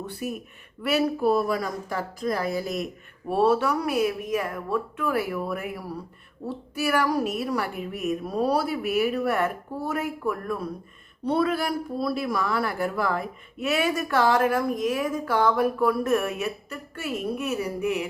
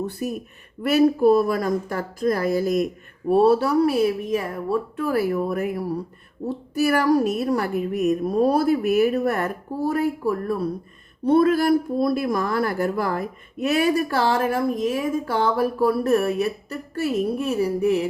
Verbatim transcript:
ஊசி வெண்கோவணம் தற்று அயலே ஓதம் ஏவிய ஒற்றுரையோரையும் உத்திரம் நீர் மகிழ்வீர் மோதி வேடுவர் கூரை கொல்லும் முருகன் பூண்டி மாநகர்வாய் ஏது காரணம் ஏது காவல் கொண்டு எத்துக்கு இங்கிருந்தேன்